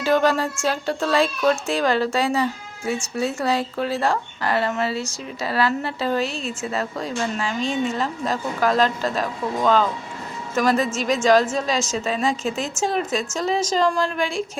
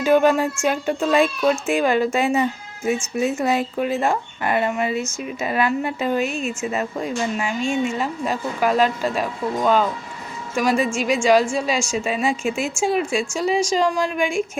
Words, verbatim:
Video বানাচ্ছি একটা তো লাইক করতেই পারো তাই না? প্লিজ প্লিজ লাইক করে দাও। আর আমার রেসিপিটা রান্নাটা হয়েই গেছে, দেখো এবার নামিয়ে নিলাম। দেখো কালারটা দেখো, ওয়াও, তোমাদের জিভে জল চলে আসে তাই না? খেতে ইচ্ছা করছে? চলে আসো আমার বাড়ি।